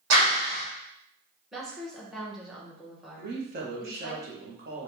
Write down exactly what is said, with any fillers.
Maskers abounded on the boulevard. Three fellows shouting and calling.